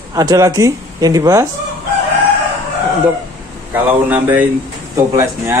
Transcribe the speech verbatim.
Ada lagi yang dibahas? Untuk kalau nambahin toplesnya